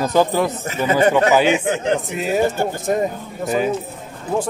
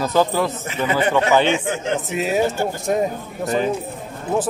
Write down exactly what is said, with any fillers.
Nosotros, de nuestro país. Así es, tengo que ser. Yo sí. soy, no soy